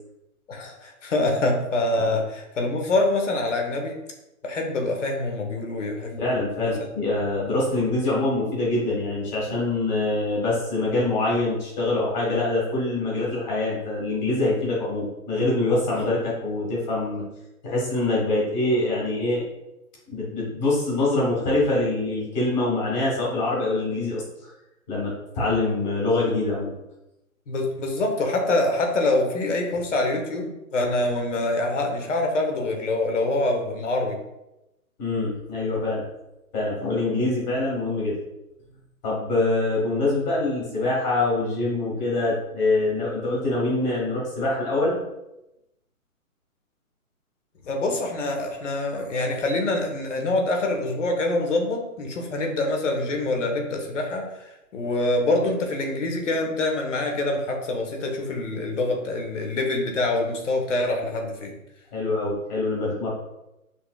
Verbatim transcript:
ف ف فلمّا باتفرّج مثلًا على أجنبي باحب أبقى فاهم هُم بيقولوا إيه، باحب فعلًا، فعلًا. مثلًا هي دراسة الإنجليزي عمومًا مفيدة جدًا، يعني مش عشان بس مجال معيّن تشتغله أو حاجة، لأ ده في كل مجالات الحياة، أنت الإنجليزي هيفيدك عمومًا، ده غير إنه يوسّع مداركك وتفهم تحس إنك بقيت إيه، يعني إيه، بت بتبُص نظرة مختلفة لل للكلمة ومعناها سواء بالعربي أو الإنجليزي أصلًا، لمّا تتعلّم لغة جديدة عمومًا. بالض بالضبط، وحتى حتى لو في أي كورس على اليوتيوب فأنا ما ه مش هاعرف آخده غير لو لو هو ب عربي. إمم، أيوه فعلًا، فعلًا، فهو الإنجليزي فعلًا مهم جدًا. طب بمناسبة بقى السباحة والgym وكده آآ، ن أنت قُلت ناويين نروح السباحة الأول؟ بُص إحنا إحنا يعني خلّينا ن ن نقعد آخر الأسبوع كده نضبّط، نشوف هنبدأ مثلًا gym والّا هنبدأ سباحة، وبرضه أنت في الإنجليزي كده تعمل معايا كده محادثة بسيطة تشوف ال اللغة بتا ال الlevel بتاعه والمستوى بتاعي راح لحد فين. حلو أوي، حلو نبقى نتمرن.